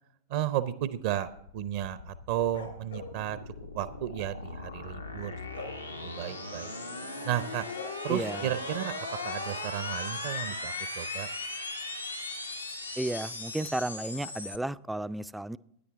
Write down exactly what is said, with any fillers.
Eee, hobiku juga punya atau menyita cukup waktu ya di hari libur seperti itu, baik baik. Nah Kak, terus Iya kira-kira apakah ada saran lain Kak yang bisa aku coba? iya, mungkin saran lainnya adalah kalau misalnya